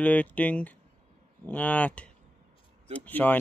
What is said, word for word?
Looking at China.